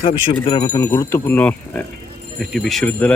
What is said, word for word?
ঢাকা বিশ্ববিদ্যালয়ের মতন গুরুত্বপূর্ণ একটি বিশ্ববিদ্যালয়